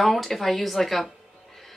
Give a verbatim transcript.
don't if I use like a